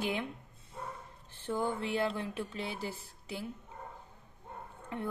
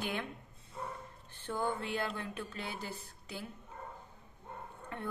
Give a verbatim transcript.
game. So we are going to play this thing.